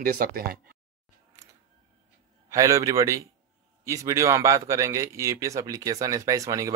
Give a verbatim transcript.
दे सकते हैं। Hello everybody, इस वीडियो में हम बात करेंगे यूपीएस एप्लीकेशन स्पाइस मनी के